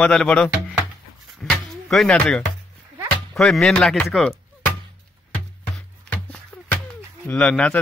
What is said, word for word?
मजाले पढौ कोही नाचेको खोइ मेन लाखेको ल नाच